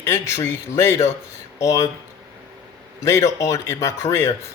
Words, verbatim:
entry later on later on in my career.